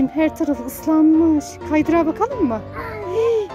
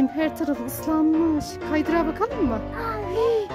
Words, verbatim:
Her tarafı ıslanmış. Kaydırağa bakalım mı?